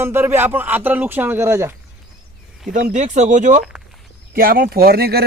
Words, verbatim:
अंदर भी आपण आतरा नुकसान करा जा कि तुम देख सको जो कि आप फवारनी करे